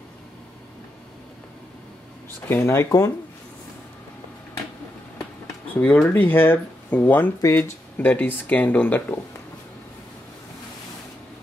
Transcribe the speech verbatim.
scan icon. So we already have one page that is scanned on the top.